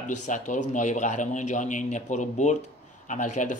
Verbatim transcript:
عبدالستارov نایب قهرمان جهان یعنی نپو رو برد، عملکرد